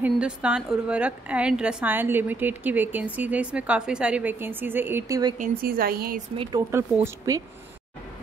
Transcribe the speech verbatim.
हिंदुस्तान उर्वरक एंड रसायन लिमिटेड की वैकेंसीज है। इसमें काफ़ी सारी वैकेंसीज है, अस्सी वैकेंसीज आई हैं इसमें टोटल पोस्ट पे।